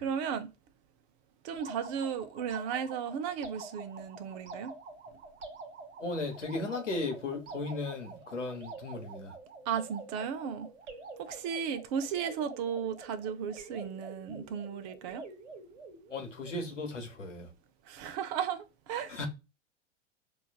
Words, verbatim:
그러면 좀 자주 우리나라에서 흔하게 볼 수 있는 동물인가요? 어, 네, 되게 흔하게 보, 보이는 그런 동물입니다. 아, 진짜요? 혹시 도시에서도 자주 볼 수 있는 동물일까요? 어, 네, 도시에서도 자주 보여요.